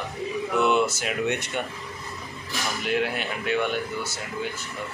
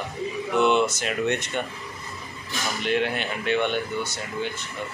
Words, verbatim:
तो सैंडविच का हम ले रहे हैं अंडे वाले दो सैंडविच।